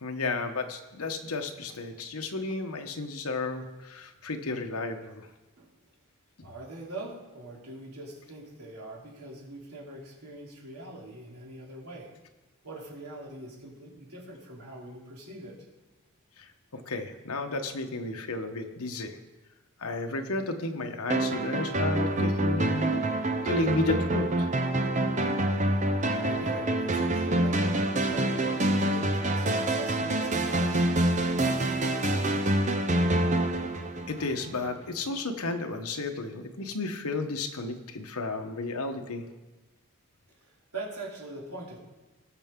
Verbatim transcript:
Yeah, but that's just mistakes. Usually, my senses are pretty reliable. Are they though? Or do we just think they are because we've never experienced reality in any other way? What if reality is completely different from how we perceive it? Okay, now that's making me feel a bit dizzy. I prefer to think my eyes and ears are telling telling me the truth. Maybe there is something like that. Maybe we don't fully trust our judgments sometimes. It is, but it's also kind of unsettling. It makes me feel disconnected from reality. That's actually the point of it.